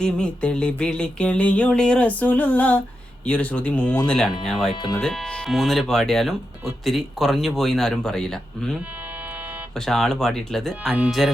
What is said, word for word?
ഈ ഒരു ശ്രുതി മൂന്നിലാണ് ഞാൻ വായിക്കുന്നത്. മൂന്നില് പാടിയാലും ഒത്തിരി കുറഞ്ഞു പോയി എന്നാരും പറയില്ല. പക്ഷെ ആള് പാടിയിട്ടുള്ളത് അഞ്ചര